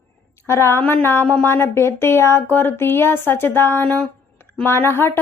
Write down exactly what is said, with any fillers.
ਰਾਮ ਨਾਮ ਮਨ ਬੇਦਿਆ ਗੁਰ ਦੀਆ ਸਚਦਾਨ। ਮਨ ਹਟ